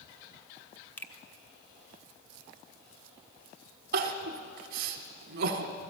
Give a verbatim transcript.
No.